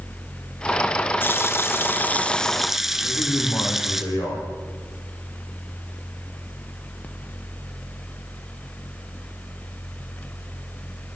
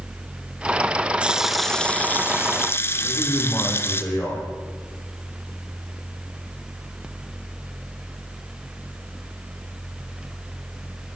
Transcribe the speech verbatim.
What do you mind who they are?